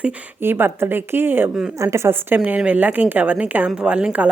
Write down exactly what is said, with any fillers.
ఈ బర్త్డేకి అంటే ఫస్ట్ టైం నేను వెళ్ళాక ఇంకెవరిని క్యాంప్ వాళ్ళని కల